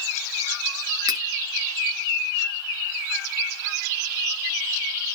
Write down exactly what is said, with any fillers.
(no speech)